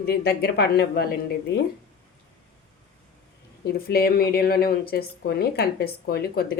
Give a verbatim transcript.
ఇది దగ్గర పడనివ్వాలండి. ఇది ఇది ఫ్లేమ్ మీడియంలోనే ఉంచేసుకొని కలిపేసుకోవాలి. కొద్దిగా